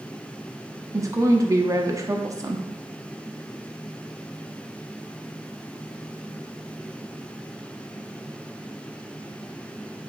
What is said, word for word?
It's going to be rather troublesome.